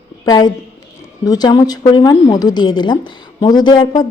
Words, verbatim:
প্রায় দু চামচ পরিমাণ মধু দিয়ে দিলাম। মধু দেওয়ার পর